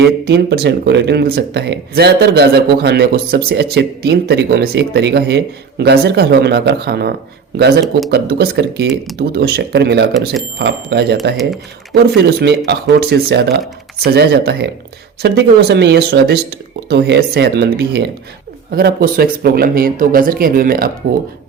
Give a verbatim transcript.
ये तीन percent collagen मिल सकता है। ज्यादातर गाजर को खाने को सबसे अच्छे तीन तरीकों में से एक तरीका है गाजर का हलवा बनाकर खाना। गाजर को कद्दूकस करके दूध और शक्कर मिलाकर उसे भाप पकाया जाता है और फिर उसमें अखरोट से ज्यादा सजाया जाता है। सर्दी के मौसम में यह स्वादिष्ट तो है, सेहतमंद भी है। अगर आपको स्वेक्स प्रॉब्लम है तो गाजर के हलवे में आपको